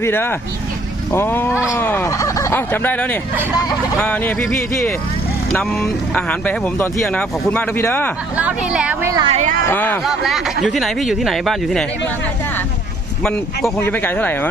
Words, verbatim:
พี่นะอ๋อเอ้าจำได้แล้วนี่อ่านี่พี่ๆที่นำอาหารไปให้ผมตอนเที่ยงนะครับขอบคุณมากนะพี่เด้อรอบที่แล้วไม่ไรอ่ะรอบแล้วอยู่ที่ไหนพี่อยู่ที่ไหนบ้านอยู่ที่ไหนในเมืองค่ะจ้ะมันก็คงจะไม่ไกลเท่าไหร่